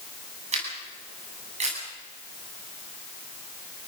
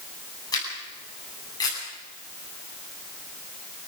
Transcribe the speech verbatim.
(no speech)